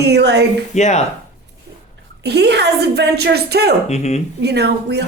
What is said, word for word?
He like yeah. He has adventures too. Mm-hmm. You know, we